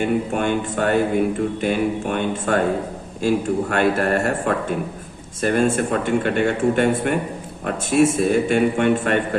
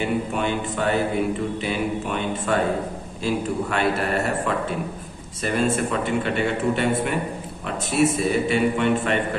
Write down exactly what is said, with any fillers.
ten point five into ten point five into height आया है fourteen। Seven से fourteen कटेगा टू टाइम्स में और थ्री से ten point five